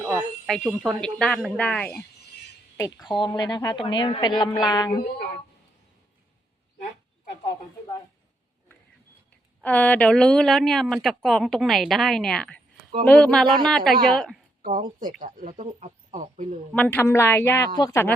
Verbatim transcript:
ออกไปชุมชนอีกด้านหนึ่งได้ติดคลองเลยนะคะตรงนี้มันเป็นลำรางเออเดี๋ยวลื้อแล้วเนี่ยมันจะกองตรงไหนได้เนี่ยลื้อมาแล้วน่าจะเยอะกองเสร็จอะเราต้องเอาออกไปเลยมันทำลายยากพวกสัง